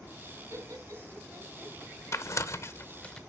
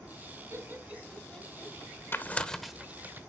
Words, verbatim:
(no speech)